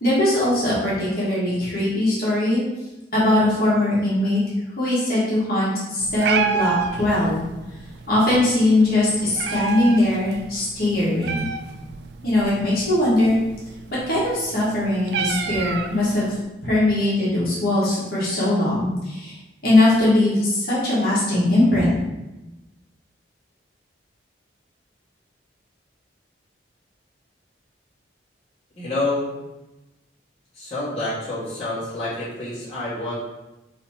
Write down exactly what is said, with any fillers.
There was also a particularly creepy story about a former inmate who is said to haunt cell block twelve, often seen just standing there staring. You know, it makes you wonder what kind of suffering and despair must have permeated those walls for so long, enough to leave such a lasting imprint. You know, Cell Black twelve sounds like a place I want